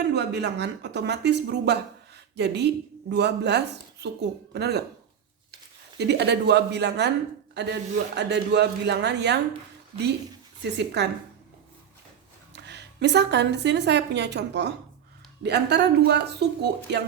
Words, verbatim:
dua bilangan otomatis berubah jadi dua belas suku, benar gak? Jadi ada dua bilangan, ada dua ada dua bilangan yang disisipkan. Misalkan di sini saya punya contoh, di antara dua suku yang